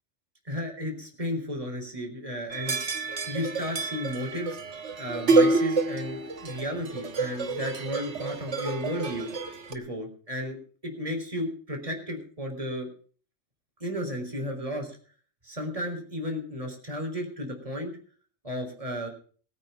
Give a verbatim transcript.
Uh, it's painful, honestly, uh, and you start seeing motives, uh, vices, and reality, and that weren't part of your worldview before, and it makes you protective for the innocence you have lost. Sometimes even nostalgic to the point of uh,